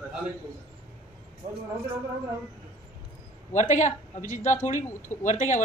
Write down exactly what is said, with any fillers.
वरती घ्या अभिजित दा, थोडी वरती घ्या.